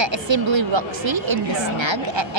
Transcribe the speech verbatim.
Assembly Roxy in the Snug at